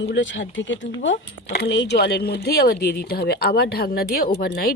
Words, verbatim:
গুলো ছাদ থেকে তুলবো তখন এই জলের মধ্যেই আবার দিয়ে দিতে হবে, আবার ঢাকনা দিয়ে ওভারনাইট